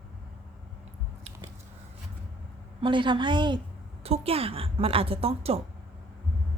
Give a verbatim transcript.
มันเลยทำให้ทุกอย่างอ่ะมันอาจจะต้องจบ